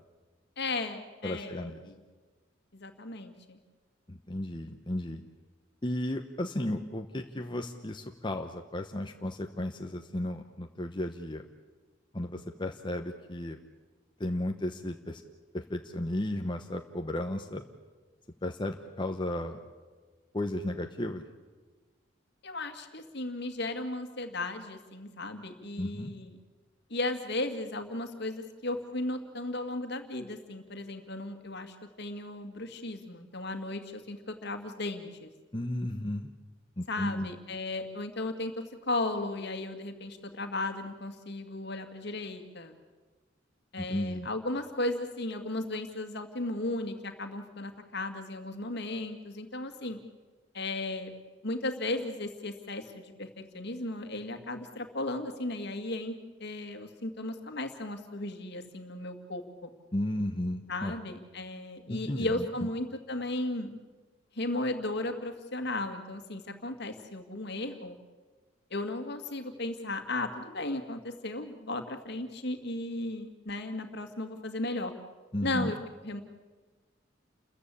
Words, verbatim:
É, Pra chegar é, nesse. exatamente. Entendi, entendi. E, assim, o o que que voc isso causa? Quais são as consequências, assim, no no teu dia a dia? Quando você percebe que tem muito esse esse perfeccionismo, essa cobrança, você percebe que causa coisas negativas? Eu acho que, assim, me gera uma ansiedade, assim, sabe, Uhum. e e às vezes algumas coisas que eu fui notando ao longo da vida, assim, por exemplo, eu não eu acho que eu tenho bruxismo, então à noite eu sinto que eu travo os dentes, Uhum. Entendi. sabe, eh, ou então eu tenho torcicolo e aí eu de repente estou travada e não consigo olhar pra direita. Eh, Entendi. algumas coisas assim, algumas doenças autoimune que acabam ficando atacadas em alguns momentos, então assim, eh, muitas vezes esse excesso de perfeccionismo, ele acaba extrapolando, assim, né, e aí en eh, os sintomas começam a surgir, assim, no meu corpo, Uhum. É, sabe. Eh, e e entendi, eu sou entendi. muito também remoedora profissional, então assim, se acontece algum erro, eu não consigo pensar: "Ah, tudo bem, aconteceu, bola pra frente e, né, na próxima eu vou fazer melhor". Não, Uhum. eu fico remo